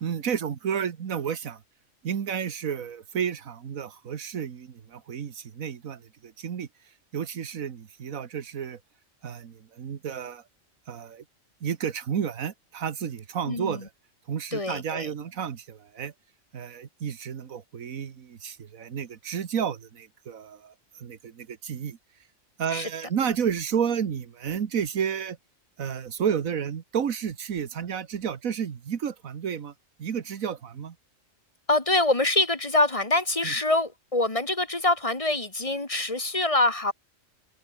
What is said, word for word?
嗯，这首歌儿那我想应该是非常地合适于你们回忆起那一段的这个经历。尤其是你提到这是，呃，你们的，呃，一个成员，他自己创作嗯，的，同时大家又对对。能唱起来，呃，一直能够回忆起来那个支教的那个那个那个记忆。呃，是的。那就是说你们这些，呃，所有的人都是去参加支教，这是一个团队吗？一个支教团吗？哦，对，我们是一个支教团，但其嗯。实我们这个支教团队已经持续了好